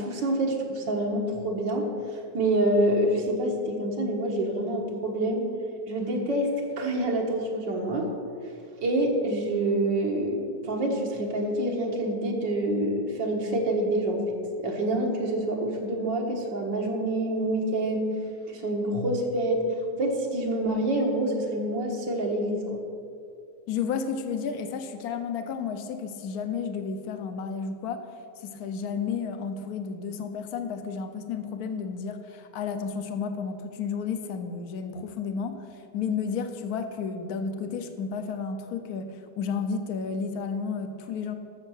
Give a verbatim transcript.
Donc ça, en fait, je trouve ça vraiment trop bien. Mais heu, je sais pas si tu comme ça, mais moi, j'ai vraiment un problème. Je déteste quand il y a l'attention sur moi et je enfin, en fait, je serais paniquée rien qu'à l'idée de faire une fête avec des gens, en fait. Rien que ce soit autour de moi, que ce soit ma journée, mon week-end, que ce soit une grosse fête. En fait, si je me mariais, en gros, ce serait moi seule à l'église, quoi. Je vois ce que tu veux dire et ça, je suis carrément d'accord. Moi, je sais que si jamais je devais faire un mariage ou quoi, ce serait jamais euh, entouré de deux cents personnes parce que j'ai un peu ce même problème de me dire ah, l'attention sur moi pendant toute une journée, ça me gêne profondément. Mais de me dire, tu vois, que d'un autre côté, je compte pas faire un truc euh, où j'invite euh, littéralement euh, tous les gens